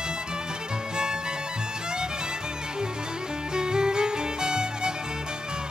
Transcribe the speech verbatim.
(no speech)